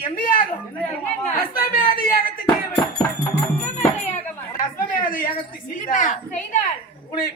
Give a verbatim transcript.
என்ன யாகம்? அஸ்வமேத யாகத்துக்கு அஸ்வமேத யாகத்தை செய்தால்